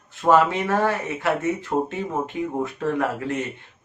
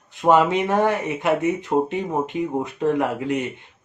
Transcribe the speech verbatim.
स्वामींना एखादी छोटी मोठी गोष्ट लागली,